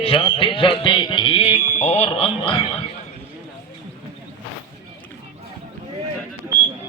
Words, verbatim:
जाते जाते एक और अंक